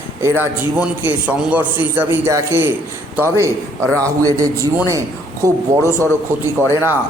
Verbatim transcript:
এরা জীবনকে সংঘর্ষ হিসাবেই দেখে, তবে রাহু এদের জীবনে খুব বড়সড় ক্ষতি করে না।